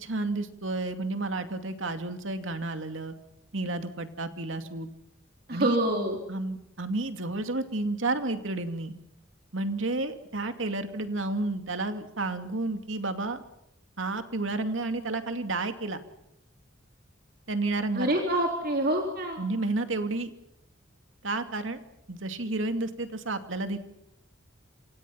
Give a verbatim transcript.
छान दिसतोय. म्हणजे मला आठवतंय काजोलचं एक गाणं आलेलं, नीला दुपट्टा पीला सूट आणि हो. आम आम्ही जवळ-जवळ तीन चार मैत्रिणींनी म्हणजे त्या टेलरकडे जाऊन त्याला सांगून, की "बाबा हा पिवळा रंग आहे" आणि त्याला खाली डाय केला. त्या निळ्या अरे रंगाचा. बापरे! हो का? म्हणजे मेहनत एवढी का? कारण जशी हिरोईन दिसते तसं आपल्याला दिसतं.